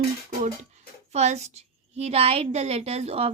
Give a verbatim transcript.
Could first he write the letters of